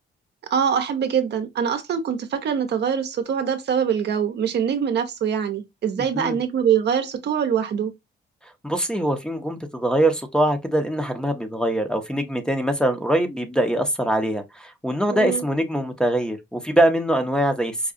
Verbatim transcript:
آه، أحب جدًا. أنا أصلًا كنت فاكرة إن تغيُّر السطوع ده بسبب الجو، مش النجم نفسه يعني. إزاي بقى اهم. النجم بيغيّر سطوعه لوحده؟ بُصّي، هو في نجوم بتتغيّر سطوعها كده لإن حجمها بيتغيّر، أو في نجم تاني مثلًا قريب بيبدأ يأثّر عليها، والنوع ده إمم. اسمه نجم متغيّر، وفي بقى منه أنواع زي الس